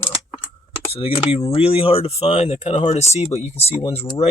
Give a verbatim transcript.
So they're going to be really hard to find. They're kind of hard to see, but you can see one's right